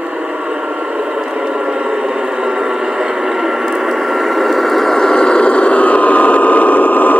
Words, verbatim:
(no speech)